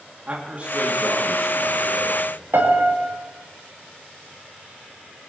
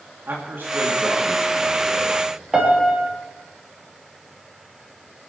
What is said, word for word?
After a straight